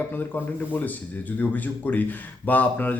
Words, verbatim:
আপনাদের কন্টেন্টে বলেছি যে যদি অভিযোগ করি বা আপনারা